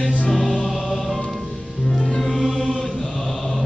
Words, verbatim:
Through the